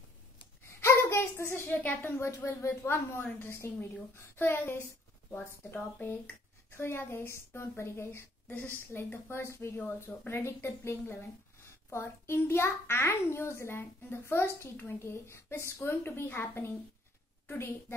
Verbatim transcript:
Hello guys, this is your Captain Virtual with one more interesting video. So yeah guys, what's the topic? So yeah guys, don't worry guys, this is like the first video also, predicted playing eleven for India and New Zealand in the first T twenty which is going to be happening today.